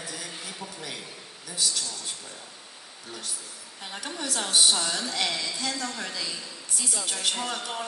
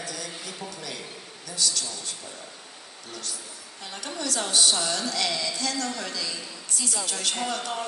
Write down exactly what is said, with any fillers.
呢 book 你 next 做出嚟啊，類似。係啦，咁佢就想誒、呃、聽到佢哋之前最初嘅歌。